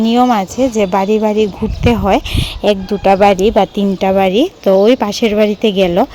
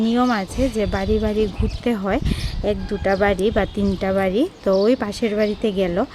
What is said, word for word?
নিয়ম আছে যে বাড়ি বাড়ি ঘুরতে হয়, এক দুটা বাড়ি বা তিনটা বাড়ি। তো ওই পাশের বাড়িতে গেল,